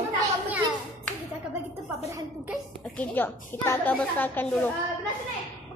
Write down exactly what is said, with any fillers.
Kita akan bikin, kita akan bagi tempat berhantu, guys. Okey, jom. Kita akan besarkan dulu.